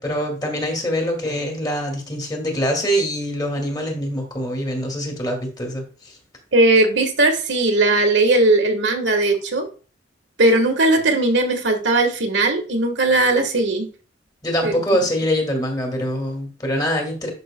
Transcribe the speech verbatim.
Pero también ahí se ve lo que es la distinción de clase y los animales mismos como viven. No sé si tú lo has visto eso. Eh, Beastars sí, la leí el, el manga de hecho, pero nunca la terminé, me faltaba el final y nunca la, la seguí. Yo Eh, tampoco seguí leyendo el manga, pero, pero nada, qué, inter-